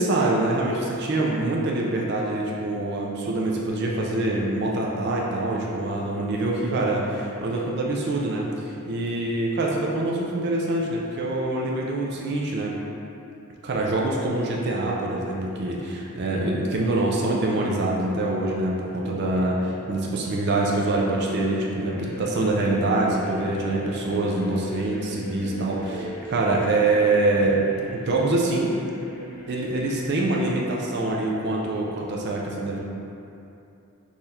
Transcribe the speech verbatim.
Essa área, né, realmente você tinha muita liberdade ali, tipo, absurdamente você podia fazer, maltratar e tal, tipo, uma um nível que, cara, era um tanto quanto absurdo, né. E, cara, você tocou num assunto interessante, né, porque eu lembrei do seguinte, né, cara, jogos como o G T A, por exemplo, que, eh, querendo ou não, são demonizados até hoje, né, por conta da das possibilidades que o usuário pode ter ali, tipo, na interpretação da realidade, você poder atirar em pessoas inocentes, civis e tal. Cara, eh, jogos assim, ele eles têm uma limitação ali quanto quanto a essa questão da